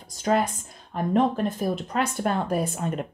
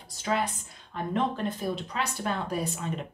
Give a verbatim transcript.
stress. I'm not going to feel depressed about this. I'm going to